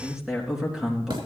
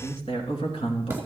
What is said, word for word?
They're overcome.